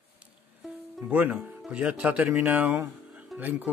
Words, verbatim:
Bueno, pues ya está terminado la incubación.